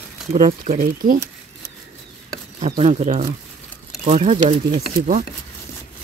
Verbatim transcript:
Growth करैकी आपणकर कढ़ जल्दी आसीबो।